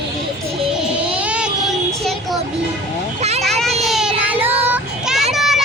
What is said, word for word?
গুনছে কবি।